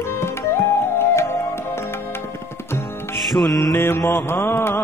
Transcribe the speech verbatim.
शून्य महा